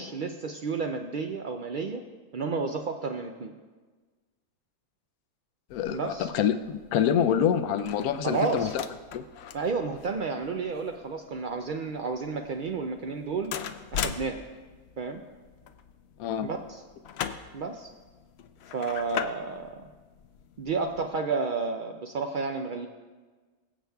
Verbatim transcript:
مش لسه سيوله ماديه او ماليه ان هم يوظفوا اكتر من اتنين. طب كلموا وقول لهم على الموضوع مثلا ان انت مهتم. ايوه مهتم. يعملوا لي ايه؟ اقول لك خلاص كنا عاوزين عاوزين مكانين والمكانين دول اخدناهم، فاهم؟ اه بس بس ف دي اكتر حاجه بصراحه يعني مغلقه